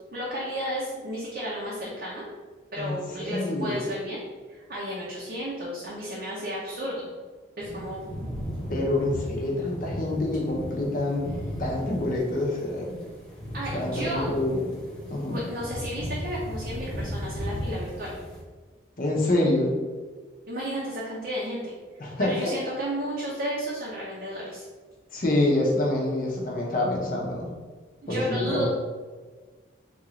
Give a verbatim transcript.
localidades, ni siquiera lo más cercano, ¿En pero les puede serio? ser bien, ahí en ochocientos. A mí se me hace absurdo. Es como, Pero en serio hay tanta gente que compre tan, tantas boletas, o sea, o ah, sea, yo, tampoco. Ajá. bu- no sé si viste que había como cien mil personas en la fila virtual. En serio. Imagínate esa cantidad de gente. Pero yo siento que muchos de esos son revendedores. Sí, eso también, eso también estaba pensando, ¿no? Por Yo eso no dudo, mismo.